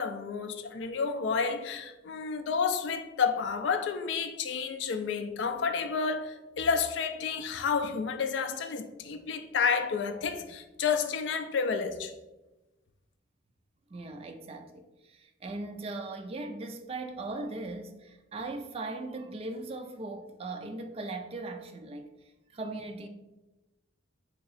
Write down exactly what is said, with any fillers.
the most. And you know, while mm, those with the power to make change remain comfortable, illustrating how human disaster is deeply tied to ethics, justice, and privilege. Yeah, exactly. And uh, yet, despite all this, I find the glimpse of hope uh, in the collective action, like community